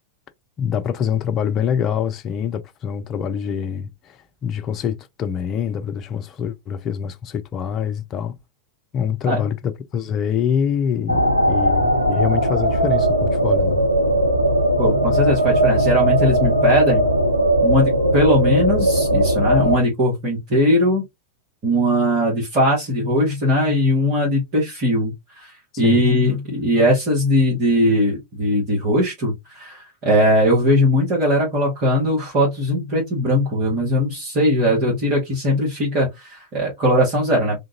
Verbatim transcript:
Dá para fazer um trabalho bem legal, assim, dá para fazer um trabalho de, de conceito também, dá para deixar umas fotografias mais conceituais e tal. Um Ah, trabalho que dá para fazer e, e, e realmente fazer a diferença no portfólio, né? pô, com certeza faz diferença. Geralmente eles me pedem uma de, pelo menos isso, né? Uma de corpo inteiro, uma de face, de rosto, né? E uma de perfil. Sim. E, e essas de, de, de, de rosto, é, eu vejo muita galera colocando fotos em preto e branco, viu? Mas eu não sei, eu, eu tiro aqui sempre fica é, coloração zero, né?